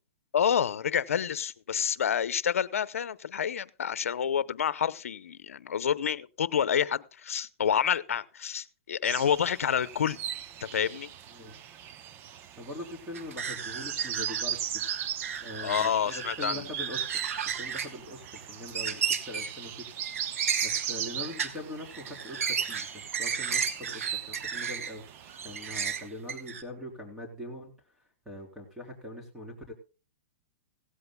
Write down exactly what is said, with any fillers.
اه رجع فلس، بس بقى يشتغل بقى فعلا في الحقيقة بقى، عشان هو بالمعنى حرفي يعني اعذرني قدوة لأي حد. هو عمل يعني هو ضحك على الكل. انت فاهمني؟ مم. انا برضه في فيلم بحبه له اسمه ذا ديبارتد. آه اه سمعت الفيلم ده عنه. خد الاوسكار. الفيلم ده خد الاوسكار، كان جامد قوي، اوسكار ألفين وستة. بس ليوناردو دي كابريو نفسه ما خدش اوسكار فيه، بس هو الفيلم نفسه خد اوسكار، كان فيلم جامد قوي. كان كان ليوناردو دي كابريو، كان مات ديمون، آه، وكان في واحد كمان اسمه نيكولا